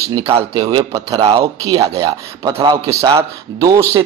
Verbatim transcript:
निकालते हुए पथराव किया गया। पथराव के साथ दो से